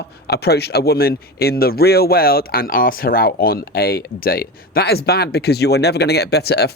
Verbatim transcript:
approached a woman in the real world and asked her out on a date. That is bad because you are never going to get better at